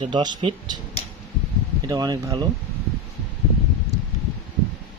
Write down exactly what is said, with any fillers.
दस फिट, এটা অনেক ভালো।